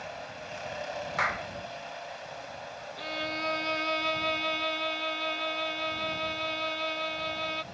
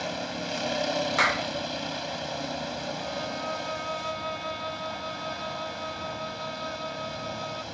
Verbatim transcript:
(no speech)